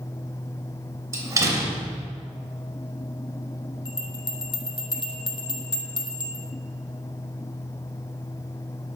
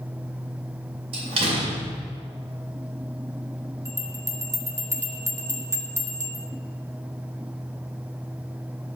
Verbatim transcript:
(no speech)